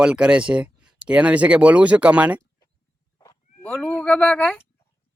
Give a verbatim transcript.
Call કરે છે કે એના વિશે કંઈ બોલવું છે કમાને? બોલવું કે બા કાંઈ